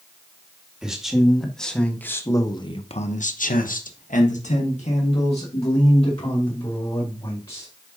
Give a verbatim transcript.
His chin sank slowly upon his chest, and the ten candles gleamed upon the broad white